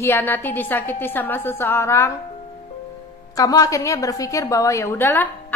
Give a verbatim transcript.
hianati, disakiti sama seseorang, kamu akhirnya berpikir bahwa ya udahlah,